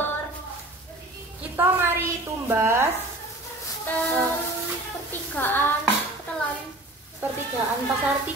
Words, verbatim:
Kita mari tumbas um, pertigaan telan pertigaan pasar